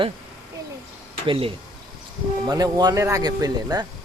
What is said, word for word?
পেলে, মানে ওয়ানের আগে পেলে না?